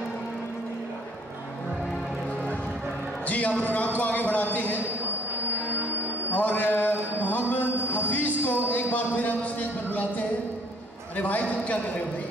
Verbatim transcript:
जी आप प्रोग्राम को आगे बढ़ाते हैं और मोहम्मद हफीज को एक बार फिर हम स्टेज पर बुलाते हैं। अरे भाई तुम क्या कर रहे हो भाई?